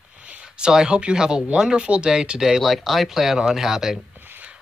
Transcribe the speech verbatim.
So I hope you have a wonderful day today like I plan on having.